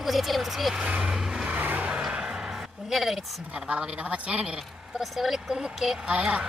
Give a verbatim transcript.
Così ti devo scrivere. Non è la verità, la parola di davanti a me. Posso volere comunque. Ah,